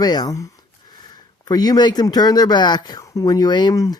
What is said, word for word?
fail. For you make them turn their back when you aim